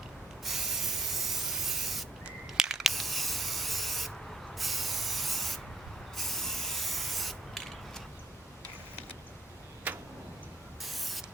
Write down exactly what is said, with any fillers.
(no speech)